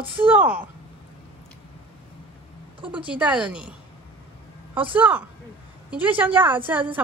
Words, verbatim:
好吃哦，迫不及待了你，好吃哦。嗯、你觉得香蕉好吃还是草？